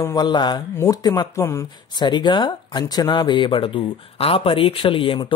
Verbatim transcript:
వల్ల మూర్తిమత్వం సరిగా అంచనా వేయబడదు. ఆ పరీక్షలు ఏమిటో